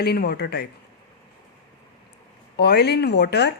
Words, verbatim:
in water type. Oil in water